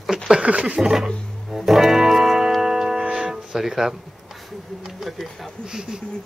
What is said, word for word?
สวัสดีครับสวัสดีครับ